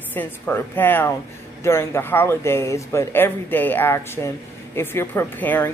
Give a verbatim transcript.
cents per pound during the holidays, but everyday action if you're preparing